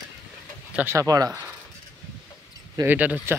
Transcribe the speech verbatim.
চাষাপাড়া, এটা হচ্ছে